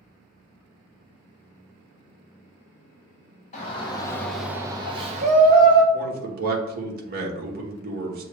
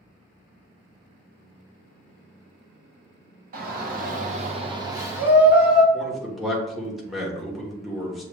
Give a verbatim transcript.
One of the black-clothed men opened the door of